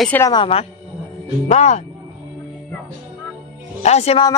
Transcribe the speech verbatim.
Eh, sila mama? Ma! Ah, si mama.